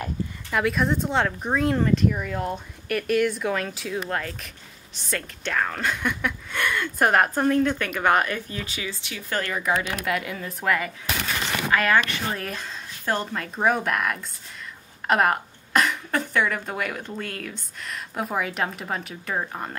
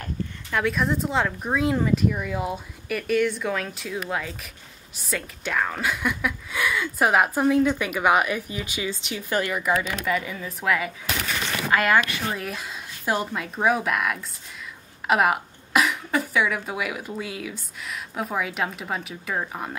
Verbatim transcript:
Now because it's a lot of green material, it is going to like sink down. So that's something to think about if you choose to fill your garden bed in this way. I actually filled my grow bags about a third of the way with leaves before I dumped a bunch of dirt on